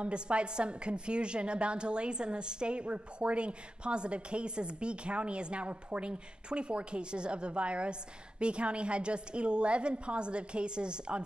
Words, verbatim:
Despite some confusion about delays in the state reporting positive cases, B County is now reporting twenty-four cases of the virus. B County had just eleven positive cases on